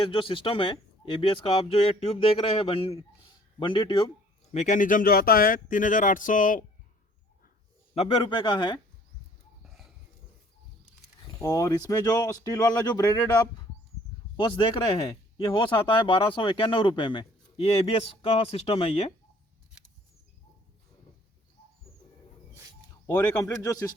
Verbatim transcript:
जो सिस्टम है एबीएस का, आप जो ये ट्यूब देख रहे हैं बंडी ट्यूब मैकेनिज्म जो आता है तीन हज़ार आठ सौ नब्बे रुपये का है। और इसमें जो स्टील वाला जो ब्रेडेड आप होस देख रहे हैं ये होस आता है बारह सौ इक्यानवे रुपये में। ये एबीएस का सिस्टम है ये। और ये कंप्लीट जो सिस्टम